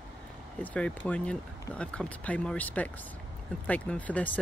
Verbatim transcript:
It's very poignant that I've come to pay my respects and thank them for their service.